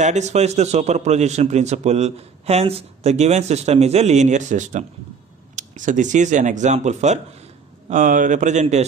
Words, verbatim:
satisfies the superposition principle, hence the given system is a linear system. So this is an example for uh, representation